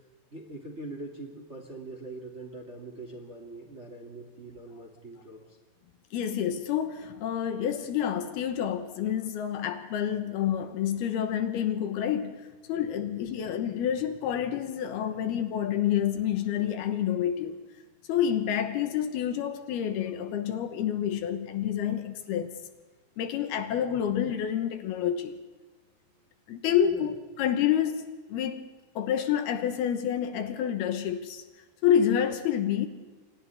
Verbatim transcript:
Effective leadership person just like Ratan Tata, Mukesh Ambani, Narayan Murthy, Elon Musk, Steve Jobs. Yes, yes. So, uh, yes, yeah, Steve Jobs means uh, Apple, uh, means Steve Jobs and Tim Cook, right? So, uh, he, uh, leadership qualities uh, very important. He is visionary and innovative. So, impact is uh, Steve Jobs created a culture of innovation and design excellence, making Apple a global leader in technology. Tim Cook continues with operational efficiency and ethical leaderships. So, results will be